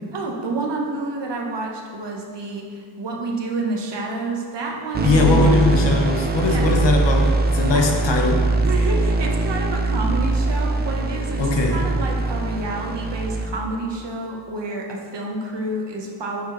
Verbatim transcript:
Oh, the one on Hulu that I watched was the What We Do in the Shadows. That one Yeah, What We Do in the Shadows. What is what is Yeah. that about? It's a nice title. It's kind of a comedy show. What it is, it's kind Okay. of like a reality-based comedy show where a film crew is following